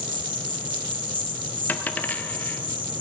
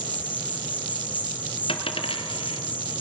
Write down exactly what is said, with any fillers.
(no speech)